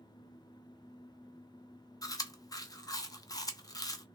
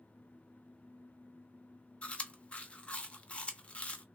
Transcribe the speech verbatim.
(no speech)